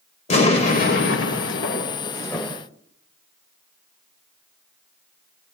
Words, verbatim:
(no speech)